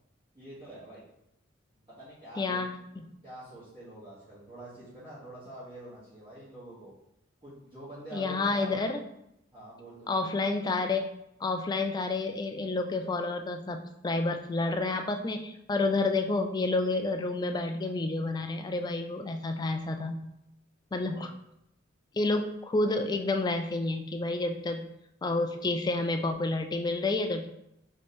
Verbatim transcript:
ये तो है भाई। पता नहीं क्या लोग, यहाँ क्या सोचते हैं लोग आजकल। थोड़ा इस चीज पे ना थोड़ा सा अवेयर होना चाहिए भाई लोगों को। कुछ जो बंदे अवेयर यहाँ नहीं है ना। इधर हाँ बोल तू। ऑफलाइन सारे ऑफलाइन सारे इन, इन लोग के फॉलोअर्स और सब्सक्राइबर्स लड़ रहे हैं आपस में, और उधर देखो ये लोग रूम में बैठ के वीडियो बना रहे हैं, अरे भाई वो ऐसा था ऐसा था। मतलब ये लोग खुद एकदम वैसे ही हैं कि भाई जब तक अ, उस चीज से हमें पॉपुलैरिटी मिल रही है तो